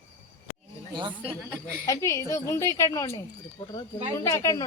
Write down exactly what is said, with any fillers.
ಇದು ಗುಂಡು ಈ ಕಡೆ ನೋಡಿ, ಗುಂಡು ಆ ಕಡೆ ನೋಡಿ.